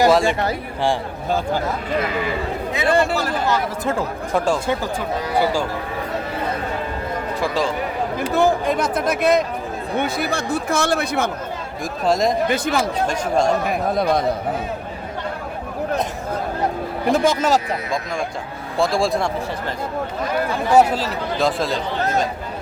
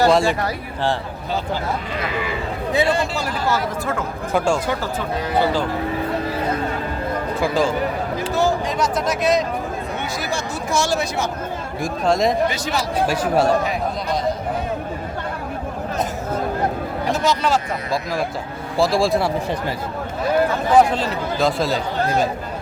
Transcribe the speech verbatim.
quality হ্যাঁ এরকম quality পাওয়া যাবে ছোট ছোট ছোট ছোট ছোট ছোট কিন্তু এই বাচ্চাটাকে ভুসি বা দুধ খাওয়ালে বেশি ভালো দুধ খাওয়ালে বেশি ভালো বেশি ভালো হ্যাঁ ভালো ভালো কিন্তু বকনা বাচ্চা বকনা বাচ্চা কত বলছেন আপনি শেষ ম্যাচ আমি দশ হলে নেব দশ হলে নেবেন